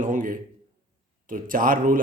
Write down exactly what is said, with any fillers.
होंगे तो चार रूल